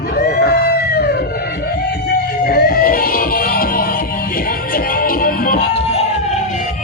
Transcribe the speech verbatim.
ครับ